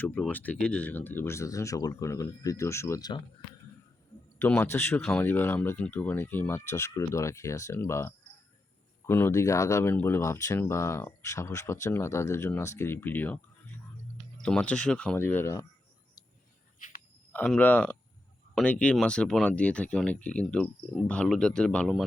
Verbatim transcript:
সুপ্রভাত থেকে যে যেখান থেকে বসে থাকছেন সকলকে অনেক অনেক প্রীতি ও শুভেচ্ছা। তো মাছ চাষীয় খামারি বা আমরা কিন্তু অনেকেই মাছ চাষ করে ধরা খেয়ে আছেন বা কোনো দিকে আগাবেন বলে ভাবছেন বা সাহস পাচ্ছেন না, তাদের জন্য আজকের এই ভিডিও। তো মাছ চাষীয় খামারি ভাইরা, আমরা অনেকেই মাছের পোনা দিয়ে থাকি, অনেকে কিন্তু ভালো জাতের ভালো